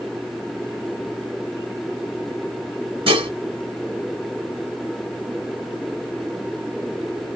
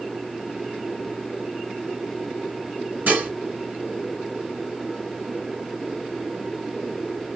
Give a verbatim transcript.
(no speech)